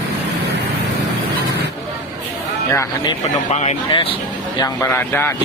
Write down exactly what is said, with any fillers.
Ya, ini penumpang A N S yang berada di